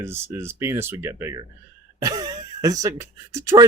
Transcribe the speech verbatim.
his, his penis would get bigger. So Detroit